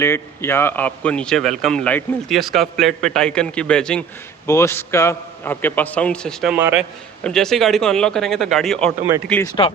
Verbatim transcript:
Plate या आपको नीचे वेलकम लाइट मिलती है स्कर्फ प्लेट पे टाइकन की बैजिंग, बोस का आपके पास साउंड सिस्टम आ रहा है। अब जैसे ही गाड़ी को अनलॉक करेंगे तो गाड़ी ऑटोमेटिकली स्टार्ट